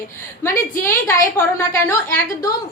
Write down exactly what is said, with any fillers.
মানে যে গায়ে পরো না কেন একদম